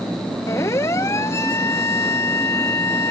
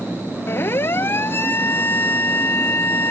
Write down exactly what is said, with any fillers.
(no speech)